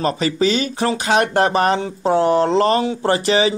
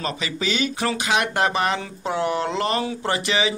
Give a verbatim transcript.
mà phải phí không khai đại bàn pro long pro chơi